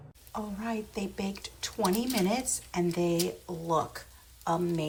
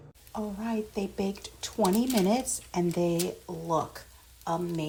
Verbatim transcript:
All right, they baked twenty minutes and they look amazing.